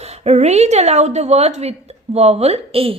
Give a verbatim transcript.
Read aloud the word with vowel A.